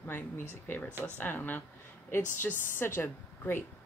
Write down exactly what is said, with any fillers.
my music favorites list. I don't know. It's just such a great